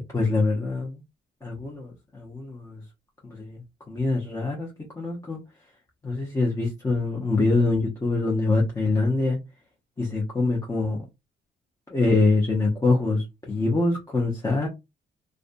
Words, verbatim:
Pues la verdad, algunos, algunos, ¿cómo se diría? Comidas raras que conozco. No sé si has visto un video de un youtuber donde va a Tailandia y se come como eh, renacuajos vivos con sal